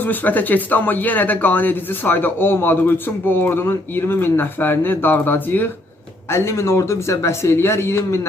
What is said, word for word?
müsbətə keçdi, amma yenə də qane edici sayda olmadığı üçün bu ordunun iyirmi min nəfərini dağıdacağıq. əlli min ordu bizə bəs eləyər. iyirmi min